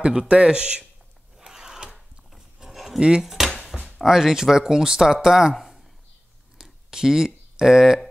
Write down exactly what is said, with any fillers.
do teste e a gente vai constatar que é,